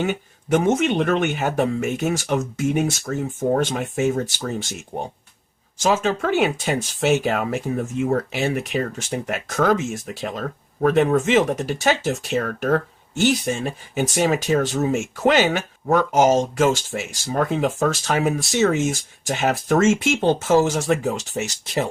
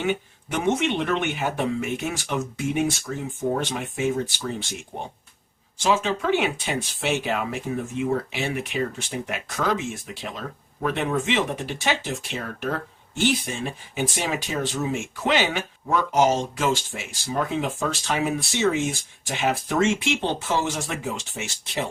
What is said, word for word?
The movie literally had the makings of beating Scream four as my favorite Scream sequel. So after a pretty intense fake-out making the viewer and the characters think that Kirby is the killer, we're then revealed that the detective character, Ethan, and Samantera's roommate Quinn were all Ghostface, marking the first time in the series to have three people pose as the Ghostface killer.